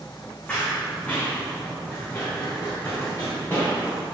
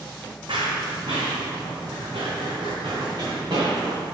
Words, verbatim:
(no speech)